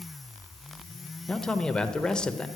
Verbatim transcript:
Now tell me about the rest of them.